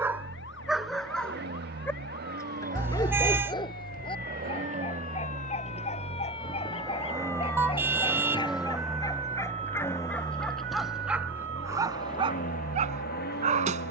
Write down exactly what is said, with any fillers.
(no speech)